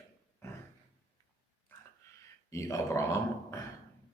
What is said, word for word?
І Авраам